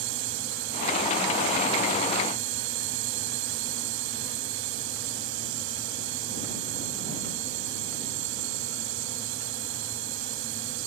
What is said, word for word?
(no speech)